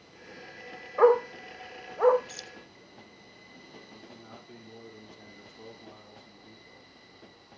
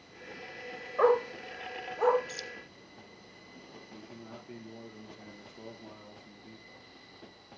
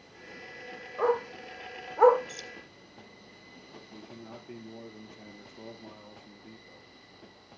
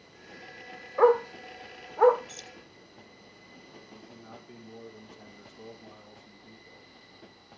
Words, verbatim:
It cannot be more than ten or twelve miles in depth.